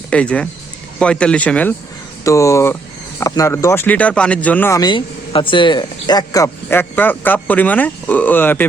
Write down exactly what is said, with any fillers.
এই যে পঁয়তাল্লিশ এম এল। তো আপনার দশ লিটার পানির জন্য আমি হচ্ছে এক কাপ এক কাপ পরিমাণে